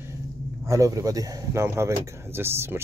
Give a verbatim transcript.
Hello everybody, now I'm having this